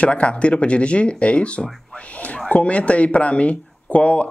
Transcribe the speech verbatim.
Tirar carteira para dirigir? É isso? Comenta aí para mim qual